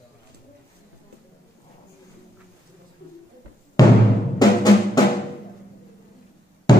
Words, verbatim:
(no speech)